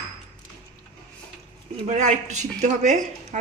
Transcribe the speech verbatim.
এবারে আরেকটু সিদ্ধ হবে।